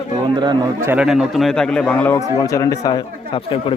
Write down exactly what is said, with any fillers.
তো বন্ধুরা চ্যানেলে নতুন হয়ে থাকলে বাংলা বক্স ফুটবল চ্যানেলটি সাবস্ক্রাইব করে